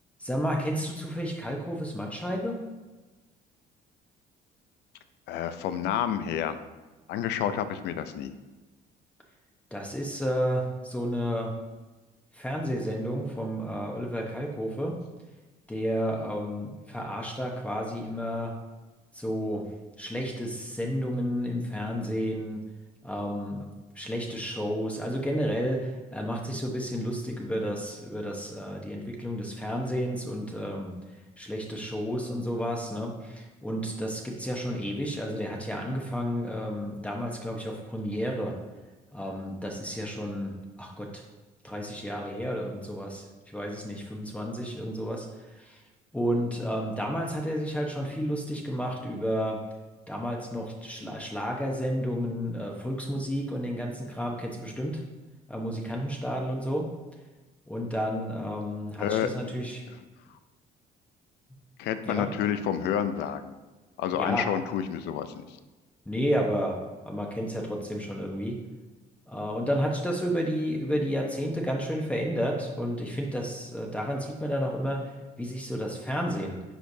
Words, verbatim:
Sag mal, kennst du zufällig Kalkhofes Mattscheibe? Äh, vom Namen her. Angeschaut habe ich mir das nie. Das ist äh, so eine Fernsehsendung vom äh, Oliver Kalkofe. Der ähm, verarscht da quasi immer so schlechte Sendungen im Fernsehen, ähm, schlechte Shows. Also generell er macht sich so ein bisschen lustig über das, über das, äh, die Entwicklung des Fernsehens und ähm, schlechte Shows und sowas. Ne? Und das gibt es ja schon ewig. Also der hat ja angefangen, ähm, damals glaube ich auf Premiere. Ähm, das ist ja schon, ach Gott, dreißig Jahre her oder irgend sowas. Ich weiß es nicht, fünfundzwanzig, irgend sowas. Und ähm, damals hat er sich halt schon viel lustig gemacht über damals noch Schla Schlagersendungen, äh, Volksmusik und den ganzen Kram, kennst du bestimmt, äh, Musikantenstadel und so. Und dann ähm, hat sich das Äh, natürlich, Kennt man ja, natürlich vom Hörensagen. Also anschauen ja, tue ich mir sowas nicht. nee, aber, aber man kennt es ja trotzdem schon irgendwie. Äh, und dann hat sich das so über die, über die Jahrzehnte ganz schön verändert. Und ich finde, dass äh, daran sieht man dann auch immer, wie sich so das Fernsehen